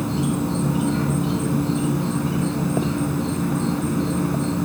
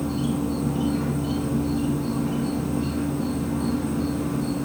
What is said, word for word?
(no speech)